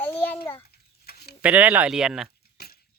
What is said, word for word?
เรียนเหรอเป็นได้ร้อยเรียนนะ